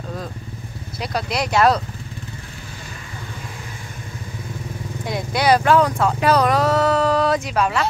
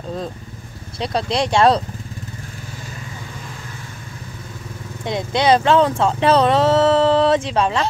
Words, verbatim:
Ừ, sẽ có té cháu. Để té nó không sọt đâu đó, chị bảo lắm.